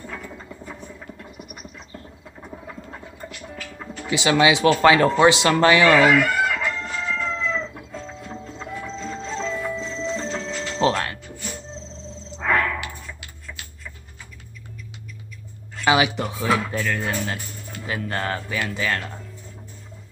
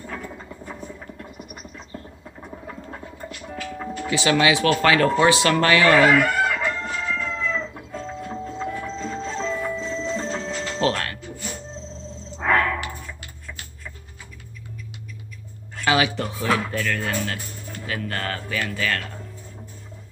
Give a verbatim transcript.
Guess I might as well find a horse on my own. Hold on. I like the hood better than the than the bandana.